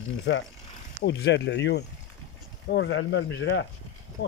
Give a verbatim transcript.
تنفع وتزاد العيون ورجع الماء لمجراه.